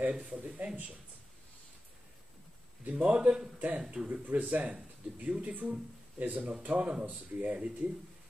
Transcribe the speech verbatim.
had for the ancients. The modern tend to represent the beautiful as an autonomous reality